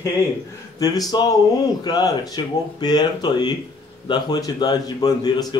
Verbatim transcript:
Teve só um cara que chegou perto aí da quantidade de bandeiras que eu